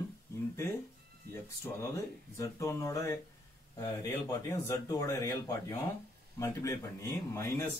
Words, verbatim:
into X two, அதாவது jet ஒன்னோட real பார்ட்டியும் jet two ஓட ரியல் பார்ட்டியும் மல்டிப்ளை பண்ணி மைனஸ்